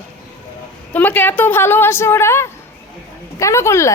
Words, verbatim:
তোমাকে এত ভালোবাসে ওরা, কেন করলা?